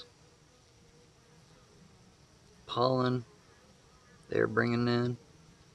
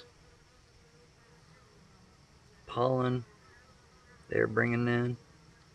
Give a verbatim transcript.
pollen they're bringing in.